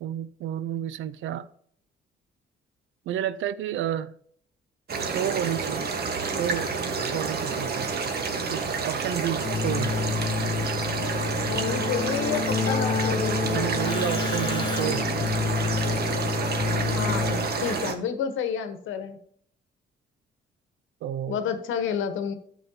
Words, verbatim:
तो कौरवों की संख्या मुझे लगता है कि अ, सौ होनी चाहिए। सौ सौ होनी चाहिए। ऑप्शन बी सौ। नहीं, मुझे पक्का लॉक कर दीजिए। मैंने सुन लिया ऑप्शन बी सौ। हाँ ठीक है, बिल्कुल सही आंसर है। तो बहुत अच्छा खेला तुम।